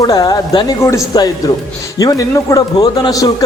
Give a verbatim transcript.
ಕೂಡ ದನಿಗೂಡಿಸ್ತಾ ಇದ್ರು. ಇವನು ಇನ್ನೂ ಕೂಡ ಬೋಧನಾ ಶುಲ್ಕ